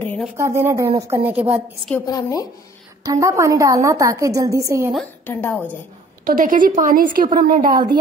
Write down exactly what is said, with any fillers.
Drain of कर देना। Drain of करने के बाद इसके ऊपर हमने ठंडा पानी डालना ताकि जल्दी से ये ना ठंडा हो जाए। तो देखिए जी पानी इसके ऊपर हमने डाल दिया।